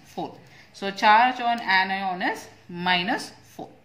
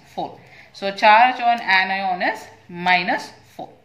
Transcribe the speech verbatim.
four. So charge on anion is minus four.